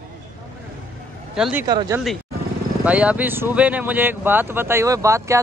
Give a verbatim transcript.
जल्दी करो जल्दी। भाई अभी सुबह ने मुझे एक बात बताई, वो बात क्या